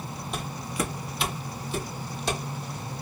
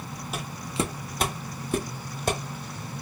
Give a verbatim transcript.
(no speech)